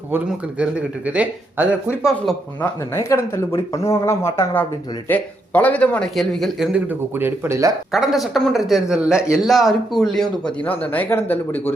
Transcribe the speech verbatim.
பொதுமக்களுக்கு இருந்துகிட்டு இருக்குது. அதில் குறிப்பாக சொல்ல போனால் இந்த நகைக்கடன் தள்ளுபடி பண்ணுவாங்களா மாட்டாங்களா அப்படின்னு சொல்லிட்டு பலவிதமான கேள்விகள் இருந்துகிட்டு இருக்கக்கூடிய அடிப்படையில் கடந்த சட்டமன்ற தேர்தலில் எல்லா அறிவிப்புகள்லையும் வந்து பார்த்தீங்கன்னா அந்த நகைக்கடன் தள்ளுபடி